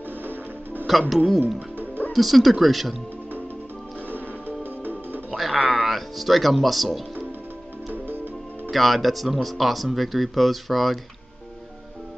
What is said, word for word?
Kaboom! Disintegration. Wow! Strike a muscle. God, that's the most awesome victory pose, Frog.